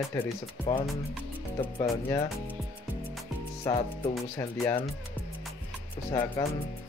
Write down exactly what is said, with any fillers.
Dari spons tebalnya satu sentian, usahakan